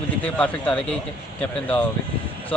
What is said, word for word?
দিক থেকে পারফেক্ট তাদেরকেই ক্যাপ্টেন দেওয়া হবে। সো